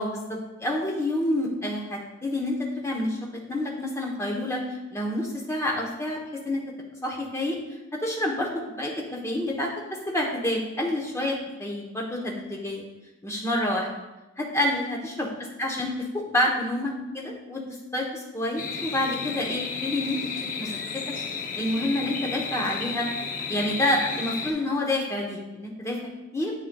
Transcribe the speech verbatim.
آه بالضبط، أول يوم آآ هتبتدي إن أنت ترجع من الشغل تنام لك مثلًا قيلولة لو نُص ساعة أو ساعة بحيث إن أنت تبقى صاحي فايق، هتشرب برضه كوباية الكافيين بتاعتك بس باعتدال، قلِّل شوية الكافيين برضه تدريجيًا مش مرّة واحدة، هتقلِّل هتشرب بس عشان تفوق بعد نومك كده وتستيقظ كويس، وبعد كده إيه تبتدي إن أنت تشوف مذاكرتك المهمة اللي أنت دافع عليها، يعني ده المفروض إن هو دافع ليك، إن أنت دافع كتير